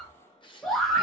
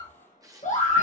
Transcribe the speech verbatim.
(no speech)